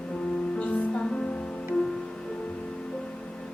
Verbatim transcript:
있어.